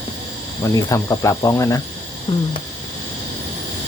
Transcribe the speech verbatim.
วันนี้ทำกับปลาป้องกันนะอืม